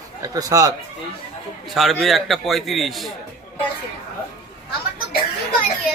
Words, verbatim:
একটা সাত ছাড়বে একটা পঁয়ত্রিশ।